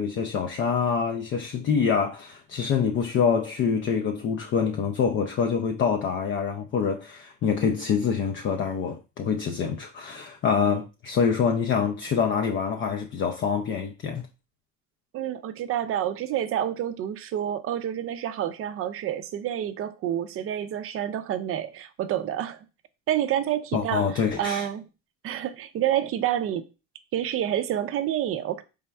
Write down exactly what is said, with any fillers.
有一些小山啊，一些湿地呀，其实你不需要去这个租车，你可能坐火车就会到达呀，然后或者你也可以骑自行车，但是我不会骑自行车，呃，所以说你想去到哪里玩的话，还是比较方便一点的。嗯，我知道的。我之前也在欧洲读书，欧洲真的是好山好水，随便一个湖，随便一座山都很美，我懂的。那你刚才提到，哦，对，呃，你刚才提到你平时也很喜欢看电影，我